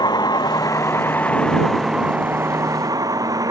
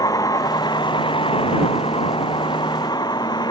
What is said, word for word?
(no speech)